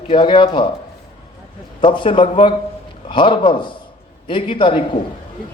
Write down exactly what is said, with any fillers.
किया गया था, तब से लगभग हर वर्ष एक ही तारीख को